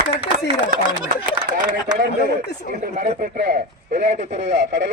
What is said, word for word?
கரெக்டா செய்யறாங்க. தொடர்ந்து இன்று நடைபெற்ற விளையாட்டு திருவிழா கடலூர்